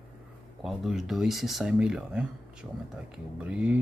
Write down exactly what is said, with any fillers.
Qual dos dois se sai melhor, né? Deixa eu aumentar aqui o brilho.